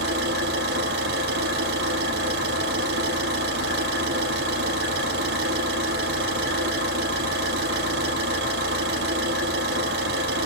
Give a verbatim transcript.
(no speech)